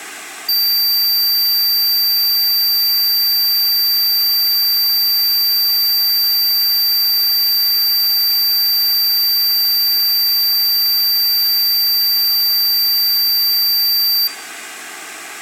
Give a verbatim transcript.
(no speech)